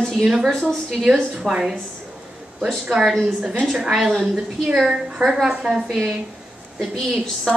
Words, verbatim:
To Universal Studios twice, Busch Gardens, Adventure Island, the Pier, Hard Rock Cafe, the beach,